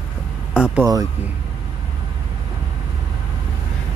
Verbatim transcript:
Apa iki?